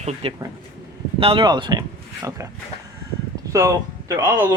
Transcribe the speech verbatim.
look different. No, they're all the same. Okay. So they're all aluminum.